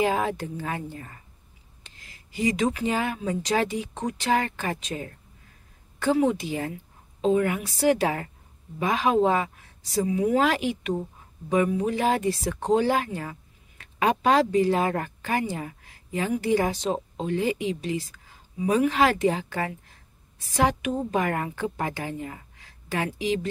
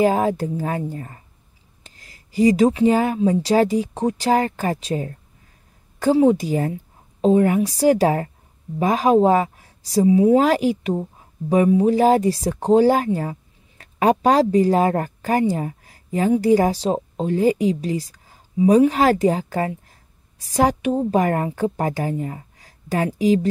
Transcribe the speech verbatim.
dengannya. Hidupnya menjadi kucar-kacir. Kemudian orang sedar bahawa semua itu bermula di sekolahnya apabila rakannya yang dirasuk oleh iblis menghadiahkan satu barang kepadanya dan iblis